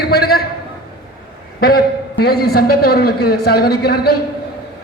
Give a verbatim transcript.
போயிடுங்க. பிறகு பிஏஜி சம்பத் அவர்களுக்கு சால்வளிக்கிறார்கள்.